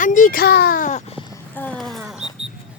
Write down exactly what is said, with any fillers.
Andika. Uh,